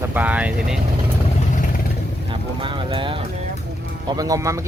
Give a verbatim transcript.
สบายทีนี้อ่ะปูม้ามาแล้วพอไปงมมาเมื่อกี้